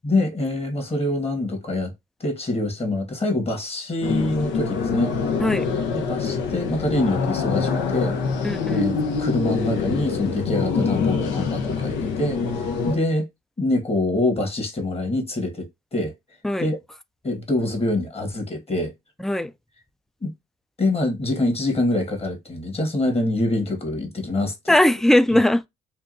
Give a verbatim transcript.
で、ええ、ま、それを何度かやって治療してもらって、最後抜歯の時ですね。はい。で、抜歯して、また例によって忙しくて、うんうん。ええ、車ん中にその出来上がった段ボールをパンパンとか入れて、で、猫を抜歯してもらいに連れてって、はい。で、え、動物病院に預けてはい。うん、で、まあ、時間いちじかんぐらいかかるっていうんで、じゃあその間に郵便局行ってきますって大言って。変な。